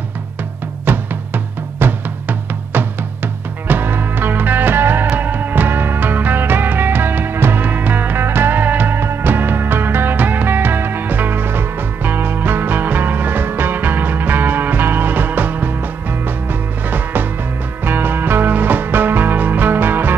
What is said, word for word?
(no speech)